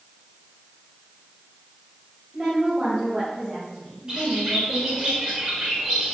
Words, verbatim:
Men will wonder what possessed me. Women will think it's a